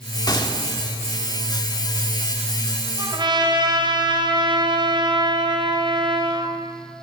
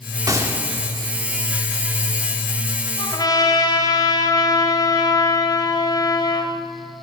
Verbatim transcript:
(no speech)